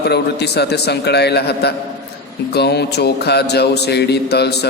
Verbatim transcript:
પ્રવૃત્તિ સાથે સંકળાયેલા હતા. ઘઉં, ચોખા, જવ, શેરડી, તલ,